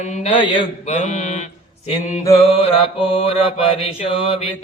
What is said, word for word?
युग्मम् सिन्धूरपूर्वपरिशोभितम्